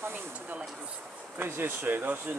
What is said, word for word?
coming to the lake. 这些水都是